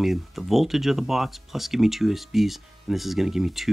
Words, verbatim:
me the voltage of the box, plus give me two U S Bs, and this is going to give me two